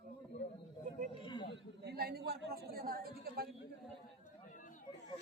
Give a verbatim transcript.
এই লাইনে war cross করে না এদিকে বাড়ি